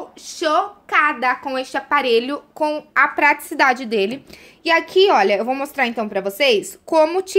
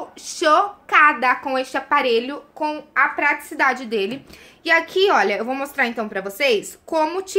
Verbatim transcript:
Chocada com este aparelho, com a praticidade dele. E aqui, olha, eu vou mostrar então pra vocês como